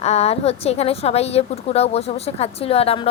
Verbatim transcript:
আর হচ্ছে এখানে সবাই যে পুটকুরাও বসে বসে খাচ্ছিল আর আমরা